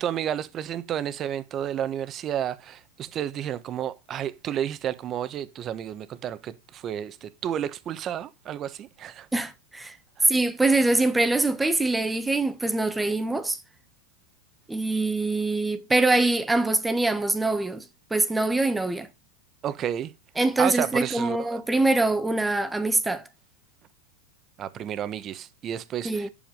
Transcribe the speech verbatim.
tu amiga los presentó en ese evento de la universidad, ustedes dijeron como, ay, tú le dijiste a él como, oye, tus amigos me contaron que fue este, tú el expulsado, algo así. Sí, pues eso siempre lo supe y sí le dije y pues nos reímos. Y pero ahí ambos teníamos novios, pues novio y novia. Ok. Ah, o Entonces sea, por fue eso, como primero una amistad. ah, primero amiguis, y después, Sí.